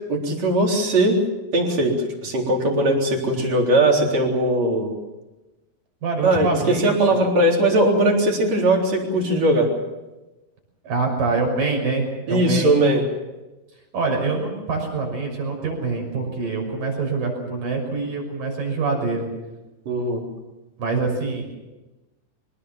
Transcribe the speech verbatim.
O que que você tem feito? Tipo assim, qual que é o boneco que você curte jogar? Você tem algum. Mano, Ah, esqueci a ultimamente. palavra pra isso, mas é o boneco que você sempre joga, que você curte jogar. Ah, tá. É o main, né? É o Isso, main. man. Olha, eu não- particularmente eu não tenho main, porque eu começo a jogar com o boneco e eu começo a enjoar dele. Uhum. Mas assim,